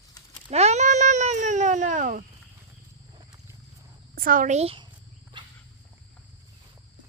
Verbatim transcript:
No, no, no, no, no, no, no. Sorry.